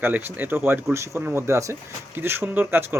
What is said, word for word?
Collection. এটা white gold শিফনের মধ্যে আছে, কি যে সুন্দর কাজ করা।